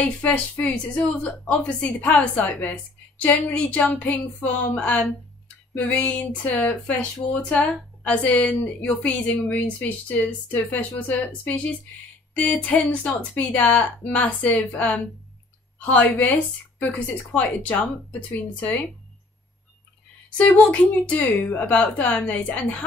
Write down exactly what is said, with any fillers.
fresh foods, it's obviously the parasite risk. Generally jumping from um, marine to freshwater, as in you're feeding marine species to freshwater species, there tends not to be that massive um, high risk because it's quite a jump between the two. So what can you do about Thalaminator, and how